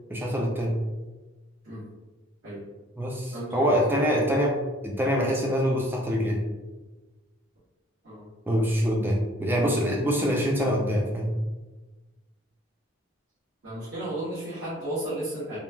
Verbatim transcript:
مش احسن من التاني. امم. ايوه. بس فانتوا هو التانية قصدك. التانية التانية بحس الناس بتبص تحت رجليها، اه. ما بيبصوش لقدام، يعني بص بص ل عشرين سنة قدام، فاهم؟ ما المشكله ما اظنش في حد وصل لسه